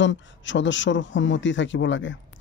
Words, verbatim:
জন সদস্যৰ সন্মতি থাকিব লাগে।